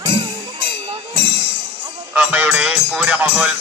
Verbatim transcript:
അമ്മയുടെ പൂരമഹോത്സവം